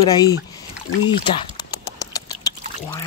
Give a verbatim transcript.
đây. Ui chà. Wow.